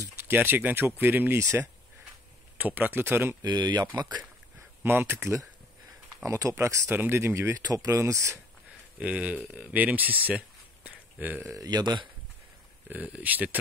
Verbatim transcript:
gerçekten çok verimliyse topraklı tarım e, yapmak mantıklı. Ama topraksız tarım, dediğim gibi, toprağınız e, verimsizse e, ya da e, işte